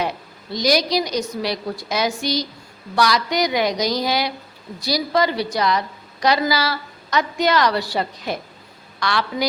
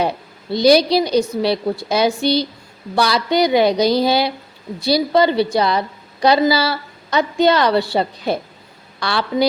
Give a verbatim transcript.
है, लेकिन इसमें कुछ ऐसी बातें रह गई हैं जिन पर विचार करना अत्यावश्यक है। आपने